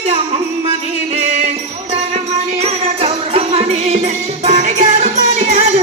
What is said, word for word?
అమ్మ నీనే గౌరమ్మ నీనే